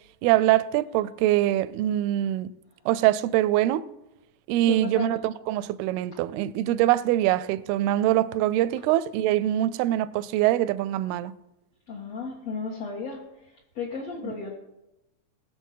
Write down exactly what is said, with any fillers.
y hablarte porque, mm, o sea, es súper bueno y yo me lo tomo como suplemento. Y, y tú te vas de viaje tomando los probióticos y hay muchas menos posibilidades de que te pongan mala. Ah, no lo sabía. ¿Pero qué es un probiótico?